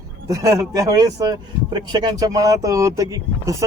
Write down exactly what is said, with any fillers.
तर त्यावेळेस प्रेक्षकांच्या मनात होतं की कसं